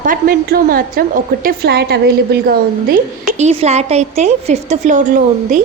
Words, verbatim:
అపార్ట్మెంట్లో మాత్రం ఒకటే ఫ్లాట్ అవైలబుల్గా ఉంది. ఈ ఫ్లాట్ అయితే ఫిఫ్త్ ఫ్లోర్లో ఉంది.